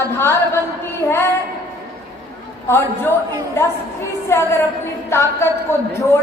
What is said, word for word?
आधार बनती है और जो इंडस्ट्री से अगर अपनी ताकत को जोड़